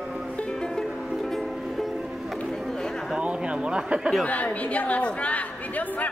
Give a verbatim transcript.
Đồ thì là một đó. Video, video là video